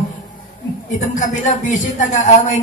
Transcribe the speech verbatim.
Itong kabila, visit, nag-aaway